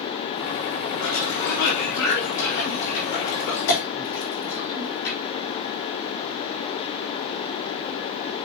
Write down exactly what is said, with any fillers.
(no speech)